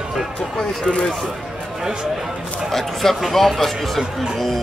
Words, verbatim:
Pourquoi est-ce que l'E S? Bah, tout simplement parce que c'est le plus gros.